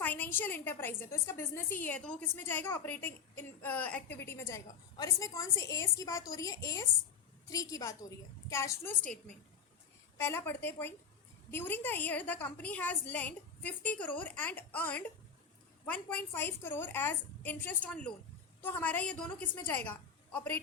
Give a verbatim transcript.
Financial enterprise है तो इसका बिजनेस ही है, तो वो किस में जाएगा, ऑपरेटिंग एक्टिविटी में जाएगा। और इसमें कौन से एएस की बात हो रही है, एएस थ्री की बात हो रही है, कैश फ्लो स्टेटमेंट। पहला पढ़ते हैं point, during the year the company has land fifty crore and earned one point five crore as interest on loan. तो हमारा ये दोनों किस में जाएगा, ऑपरेटिंग